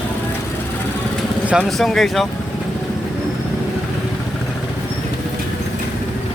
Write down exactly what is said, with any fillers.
Samsung guys, oh.